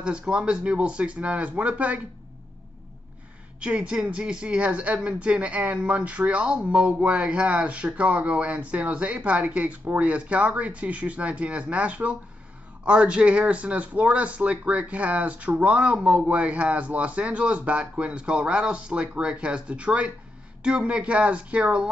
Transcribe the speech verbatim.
has Columbus. Newble sixty-nine has Winnipeg. J ten T C has Edmonton and Montreal. Mogwag has Chicago and San Jose. Patty Cakes forty has Calgary. T-Shoes nineteen has Nashville. R J Harrison has Florida. Slick Rick has Toronto. Mogwag has Los Angeles. Bat Quinn has Colorado. Slick Rick has Detroit. Dubnik has Carolina.